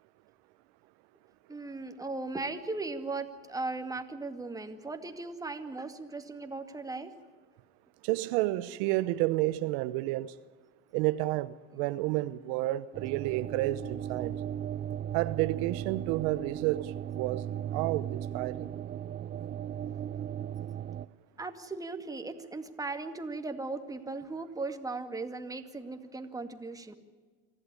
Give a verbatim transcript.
Hmm. Oh, Marie Curie, what a remarkable woman. What did you find most interesting about her life? Just her sheer determination and brilliance in a time when women weren't really encouraged in science. Her dedication to her research was awe inspiring. Absolutely. It's inspiring to read about people who push boundaries and make significant contribution.